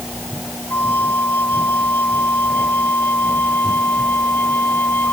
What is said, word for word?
(no speech)